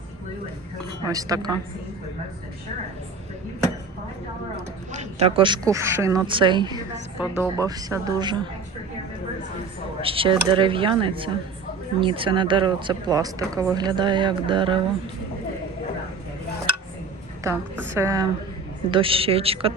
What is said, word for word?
Ось така. Також кувшин оцей сподобався дуже. Ще дерев'яний це. Ні, це не дерево, це пластика. Виглядає як дерево. Так, це дощечка